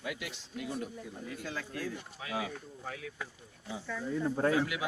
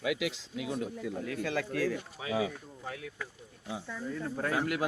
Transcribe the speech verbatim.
Right, X. You go to. Leaf like five leaf. Five leaf.